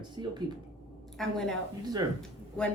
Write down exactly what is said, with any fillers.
See your people. I went out. You deserve it.